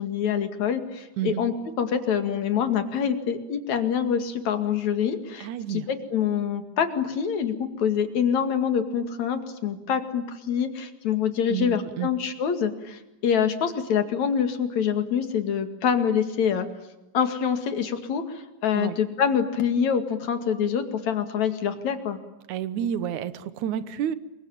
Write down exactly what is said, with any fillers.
liées à l'école Mmh et mh. en plus, en fait, heu, mon mémoire n'a pas été hyper bien reçu par mon jury, ce qui Aïe! fait qu'ils m'ont pas compris et du coup posé énormément de contraintes, qui m'ont pas compris, qui m'ont redirigée Mmh vers mh. plein de choses et heu, je pense que c'est la plus grande leçon que j'ai retenue, c'est de pas me laisser, heu, influencer et surtout, heu, Ouais. de pas me plier aux contraintes des autres pour faire un travail qui leur plaît, quoi. Et oui, ouais, être convaincu